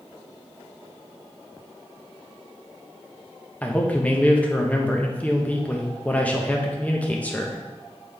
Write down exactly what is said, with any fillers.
I hope you may live to remember and feel deeply what I shall have to communicate, sir.